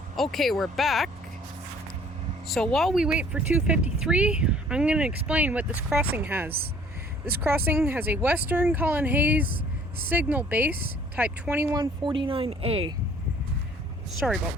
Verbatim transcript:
Okay, we're back. So while we wait for two fifty-three, I'm going to explain what this crossing has. This crossing has a Western Cullen Hayes signal base type twenty-one forty-nine A. Sorry about